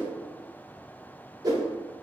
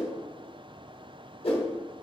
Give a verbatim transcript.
(no speech)